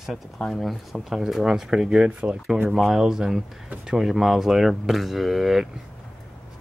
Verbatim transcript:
Set the timing. Sometimes it runs pretty good for like two hundred miles, and two hundred miles later,